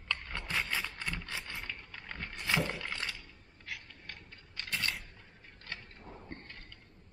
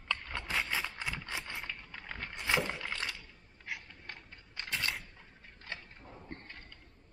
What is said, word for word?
(no speech)